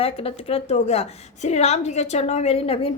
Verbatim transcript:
कृत कृत हो गया। श्री राम जी के चरणों में मेरी नवीन